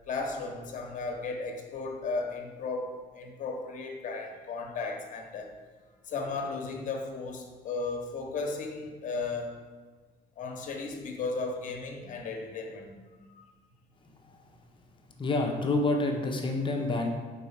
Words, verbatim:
classroom, some uh, get explored uh, impro- inappropriate kind contacts, and uh, some are losing the force, uh, focusing uh, on studies because of gaming and entertainment. Yeah, true, but at the same time, ban